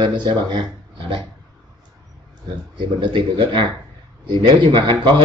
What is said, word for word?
nó sẽ bằng A ở đây thì mình đã tìm được hết A. Thì nếu như mà anh có